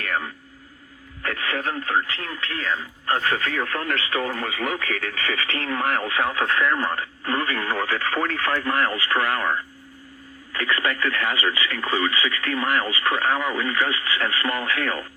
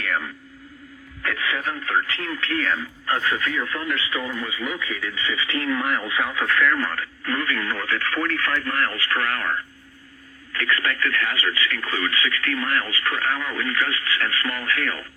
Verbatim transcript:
m At seven thirteen p m, a severe thunderstorm was located fifteen miles south of Fairmont, moving north at forty-five miles per hour. Expected hazards include sixty miles per hour wind gusts and small hail.